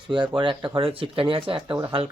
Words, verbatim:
শুয়ার পরে একটা ঘরে ছিটকানি আছে, একটা করে হালকা